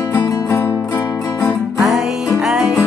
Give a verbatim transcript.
(no speech)